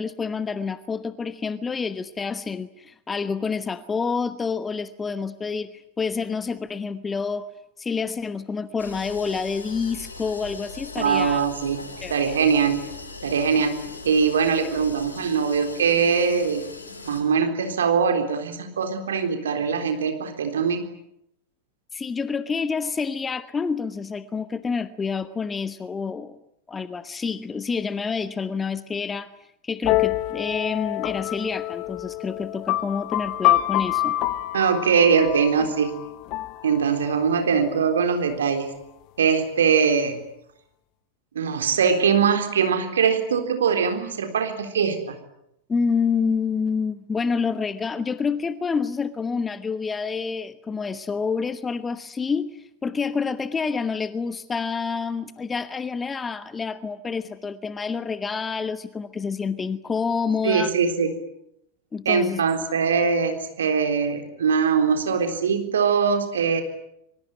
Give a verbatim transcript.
les puede mandar una foto, por ejemplo, y ellos te hacen algo con esa foto, o les podemos pedir, puede ser, no sé, por ejemplo, si le hacemos como en forma de bola de disco o algo así, estaría Ah, sí, estaría chévere. genial, estaría genial. Y bueno, le preguntamos al novio qué, más o menos qué sabor y todas esas cosas para indicarle a la gente del pastel también. Sí, yo creo que ella es celíaca, entonces hay como que tener cuidado con eso o algo así. Creo- Sí, ella me había dicho alguna vez que era, que creo que em, era celíaca, entonces creo que toca como tener cuidado con eso. Ok, ok, no, sí. Entonces vamos a tener cuidado con los detalles. Este, no sé qué más, qué más crees tú que podríamos hacer para esta fiesta. Mm, bueno, los regalos, yo creo que podemos hacer como una lluvia de, como de sobres o algo así, porque acuérdate que a ella no le gusta, ella, a ella le da, le da como pereza todo el tema de los regalos y como que se siente Sí, incómoda. sí, sí. Entonces, Entonces, eh, nada, unos sobrecitos. eh,